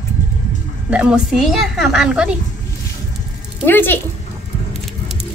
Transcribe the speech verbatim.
Đợi một xí nhá, Hàm ăn có đi. Như chị